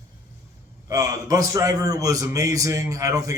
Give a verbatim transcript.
Uh, the bus driver was amazing. I don't think